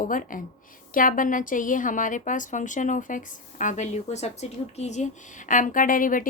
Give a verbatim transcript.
Over N. क्या बनना चाहिए हमारे पास फंक्शन ऑफ एक्स। आप वैल्यू को सब्स्टिट्यूट कीजिए। एम का डेरिवेटिव